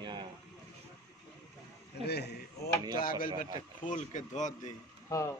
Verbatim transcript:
रे ओ चावल बटे खोल के धो दे। हां